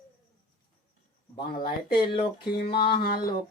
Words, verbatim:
বাংলাতে লক্ষ্মী মা